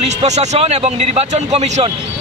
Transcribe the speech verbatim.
police প্রশাসন এবং নির্বাচন কমিশন